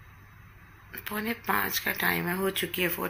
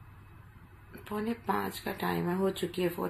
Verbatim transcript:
पौने पाँच का टाइम है, हो चुकी है फोर